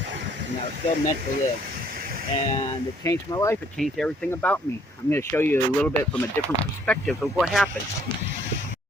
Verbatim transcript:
and I was still meant to live. And it changed my life. It changed everything about me. I'm going to show you a little bit from a different perspective of what happened.